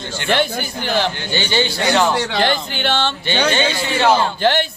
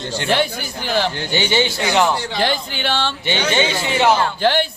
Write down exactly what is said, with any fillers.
జై శ్రీరామ్ జై జై శ్రీరామ్ జై శ్రీరామ్ జై జై శ్రీరామ్ జై